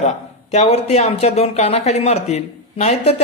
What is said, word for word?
त्यावरती आमच्या दोन कानाखाली मारतील, नाहीतर